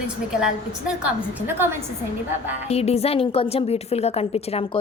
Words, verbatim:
మీకు ఎలా అనిపించిందో కామెంట్ సెక్షన్లో కామెంట్స్ చేయండి. Bye bye. ఈ డిజైన్ ఇంకొంచెం బ్యూటిఫుల్గా కనిపించడం